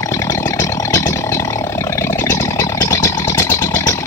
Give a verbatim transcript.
(no speech)